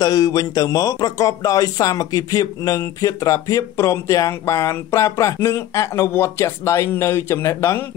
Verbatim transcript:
từ vinh từ mốtประกอบโดยสามัคคีเพียบหนึ่งเพียรตราเพียบพร้อมเตียงบานปราปราหนึ่งอนุวัตเจสไดในจำแนกดัง